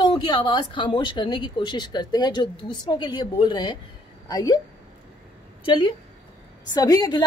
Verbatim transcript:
लोगों की आवाज खामोश करने की कोशिश करते हैं जो दूसरों के लिए बोल रहे हैं। आइए चलिए सभी के खिलाफ